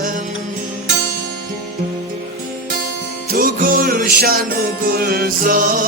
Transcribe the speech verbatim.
Tu gulşan guldar